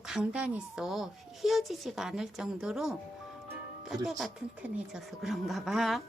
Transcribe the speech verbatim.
강단이 있어. 휘어지지가 않을 정도로 뼈대가 그렇지. 튼튼해져서 그런가 봐.